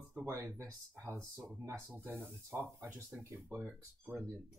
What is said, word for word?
The way this has sort of nestled in at the top, I just think it works brilliantly.